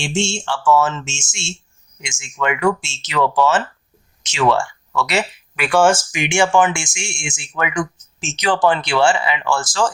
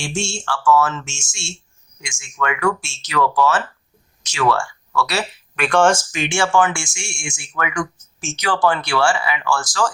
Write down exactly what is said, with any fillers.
A B upon B C is equal to P Q upon Q R. Okay, because P D upon D C is equal to P Q upon Q R, and also